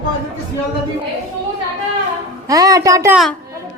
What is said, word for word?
হ্যাঁ টাটা।